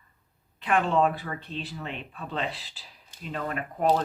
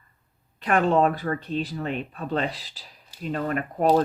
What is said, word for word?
catalogues were occasionally published, you know, in a quality